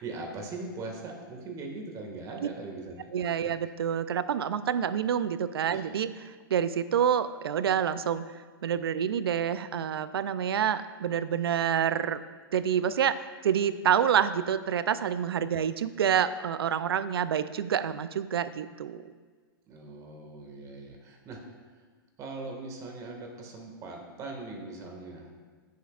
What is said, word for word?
Tapi apa sih ini puasa? Mungkin kayak gitu kali, nggak ada kali di sana. Iya iya betul, kenapa nggak makan, nggak minum gitu kan. Jadi dari situ ya udah langsung bener-bener ini deh, eee, apa namanya, bener-bener jadi maksudnya jadi tahulah gitu ternyata saling menghargai juga, eee, orang-orangnya, baik juga, ramah juga gitu. Oh, iya iya. Nah, kalau misalnya ada kesempatan nih misalnya